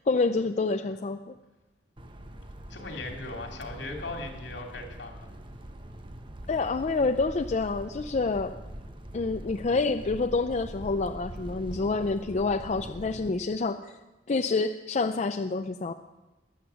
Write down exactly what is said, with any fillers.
后面就是都得穿丧服。这么严格吗？小学高年级要开始穿？对啊，我以为都是这样，就是，嗯，你可以比如说冬天的时候冷啊什么，你在外面披个外套什么，但是你身上必须上下身都是丧服。